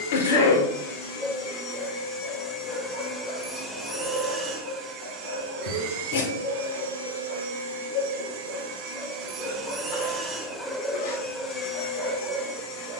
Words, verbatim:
(no speech)